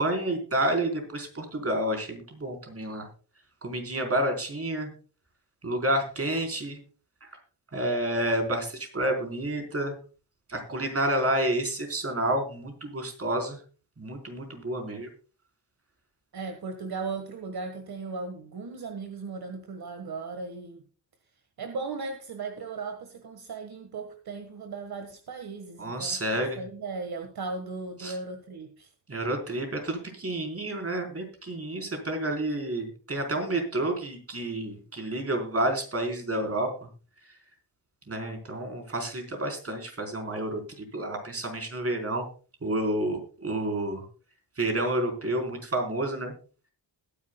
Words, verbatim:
Espanha, Itália e depois Portugal. Achei muito bom também lá. Comidinha baratinha, lugar quente, é, bastante praia bonita. A culinária lá é excepcional, muito gostosa, muito, muito boa mesmo. É, Portugal é outro lugar que eu tenho alguns amigos morando por lá agora e é bom, né? Porque você vai para Europa, você consegue em pouco tempo rodar vários países. Então fica essa Consegue. ideia, o tal do, do Eurotrip. Eurotrip é tudo pequenininho, né? Bem pequenininho. Você pega ali. Tem até um metrô que, que, que liga vários países da Europa, né? Então facilita bastante fazer uma Eurotrip lá, principalmente no verão. O, o verão europeu, muito famoso, né?